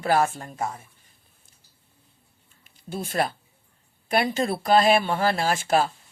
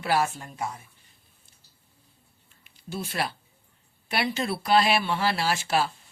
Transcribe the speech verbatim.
प्रास अलंकार है। दूसरा, कंठ रुका है महानाश का,